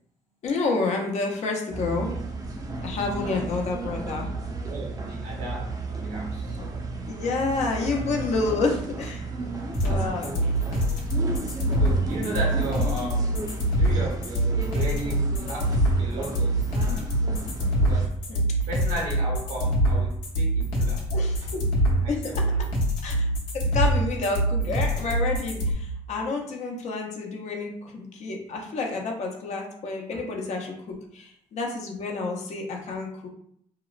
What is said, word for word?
No, I'm the first girl. I have only an older brother. Oh, the other in the house. Yeah, you would know. uh, So you know that your um, your your relatives have a lot of but personally I will come, I will take a pull myself. It can't be me that will cook. Eh? We're ready. I don't even plan to do any cooking. I feel like at that particular point, if anybody says I should cook, that is when I'll say I can't cook.